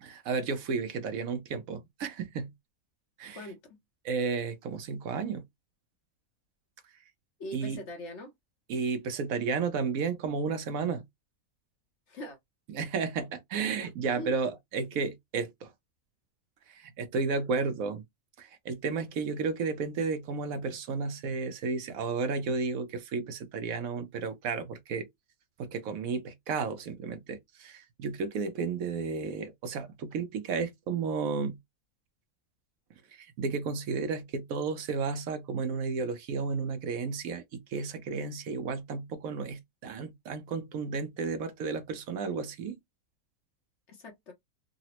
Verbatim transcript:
A ver, yo fui vegetariano un tiempo, ¿Cuánto? eh, como cinco años. ¿Y Y, vegetariano? y pescetariano también como una semana. Ya, pero es que esto, estoy de acuerdo. El tema es que yo creo que depende de cómo la persona se, se dice. Ahora yo digo que fui pescetariano, pero claro, porque, porque comí pescado simplemente. Yo creo que depende de, o sea, tu crítica es como de que consideras que todo se basa como en una ideología o en una creencia y que esa creencia igual tampoco no es tan, tan contundente de parte de las personas, algo así. Exacto.